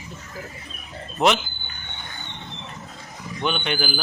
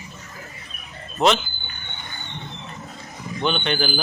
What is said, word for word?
बोल बोल काय झालं.